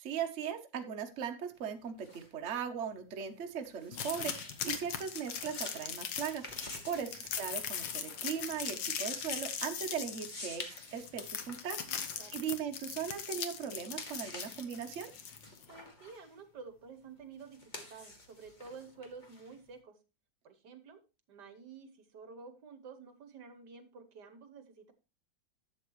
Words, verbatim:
Sí, así es. Algunas plantas pueden competir por agua o nutrientes si el suelo es pobre y ciertas mezclas atraen más plagas. Por eso es clave conocer el clima y el tipo de suelo antes de elegir qué especies juntar. Y dime, ¿en tu zona has tenido problemas con alguna combinación? Pues sí, algunos productores han tenido dificultades, sobre todo en suelos muy secos. Por ejemplo, maíz y sorgo juntos no funcionaron bien porque ambos necesitan